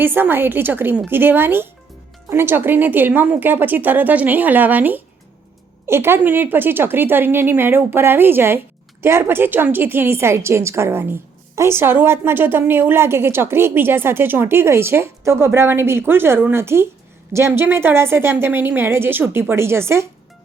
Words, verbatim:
એ સમયે એટલી ચકરી મૂકી દેવાની અને ચકરીને તેલમાં મૂક્યા પછી તરત જ નહીં હલાવવાની. એકાદ મિનિટ પછી ચકરી તરીને એની મેળે ઉપર આવી જાય ત્યાર પછી ચમચીથી એની સાઈડ ચેન્જ કરવાની. અહીં શરૂઆતમાં જો તમને એવું લાગે કે ચકરી એકબીજા સાથે ચોંટી ગઈ છે તો ગભરાવાની બિલકુલ જરૂર નથી. જેમ જેમ એ તળાશે તેમ તેમ એની મેળે જે છૂટી પડી જશે.